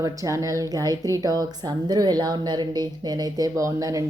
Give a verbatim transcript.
Our channel Gayatri talks. అందరూ ఎలా ఉన్నారండి? నేనైతే బాగున్నానండి.